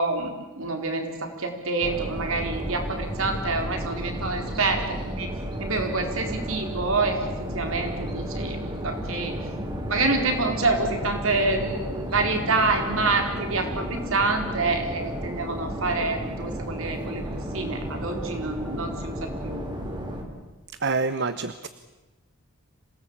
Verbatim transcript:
uno ovviamente sta più attento, magari di acqua frizzante ormai sono diventate esperte, quindi ne bevo qualsiasi tipo e effettivamente dici ok, magari un tempo non c'era così tante varietà e marche di acqua frizzante e tendevano a fare tutte queste quelle, quelle tossine, ad oggi non, non si usa più. Eh, immagino.